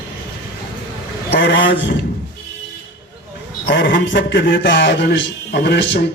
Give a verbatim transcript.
और आज और हम सब के नेता आदरणीय अमरेश